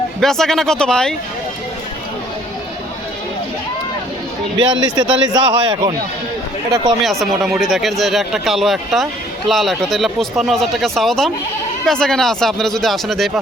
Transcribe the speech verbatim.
বেচা কেনা কত ভাই? বিয়াল্লিশ তেতাল্লিশ যা হয় এখন, এটা কমই আছে মোটামুটি। দেখেন যে একটা কালো একটা লাল একটা, তাহলে পঁচপান্ন হাজার টাকা চাওয়া দাম, বেচা কেনা আছে। আপনারা যদি আসেন দেয়